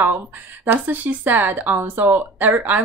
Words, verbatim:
Um, that's what she said. Um, so I'm